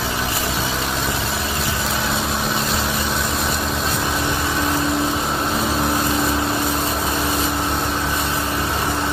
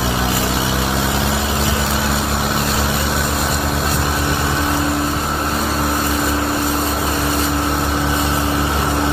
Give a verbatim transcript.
(no speech)